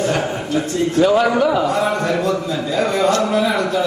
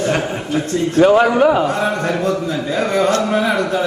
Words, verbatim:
వ్యవహారంలో సరిపోతుందంటే వ్యవహారంలోనే అడుగుతాడు.